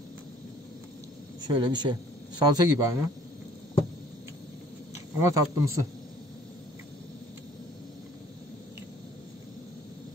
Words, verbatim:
Şöyle bir şey. Salça gibi aynı. Ama tatlımsı.